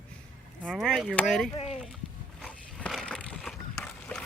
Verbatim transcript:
All right, you ready?